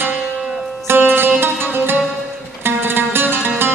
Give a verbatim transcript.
(no speech)